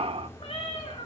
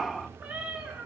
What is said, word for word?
(no speech)